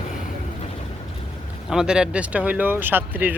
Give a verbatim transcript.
আমাদের অ্যাড্রেসটা হইল সাতত্রিশ